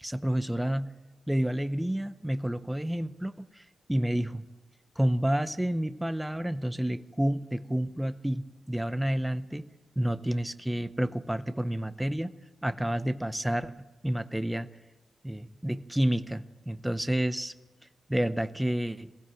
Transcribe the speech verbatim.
Esa profesora le dio alegría, me colocó de ejemplo y me dijo, con base en mi palabra, entonces le cum te cumplo a ti. De ahora en adelante no tienes que preocuparte por mi materia, acabas de pasar mi materia eh, de química. Entonces, de verdad que